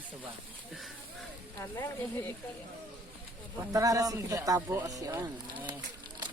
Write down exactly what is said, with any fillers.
Pantara na sige tabo asyan.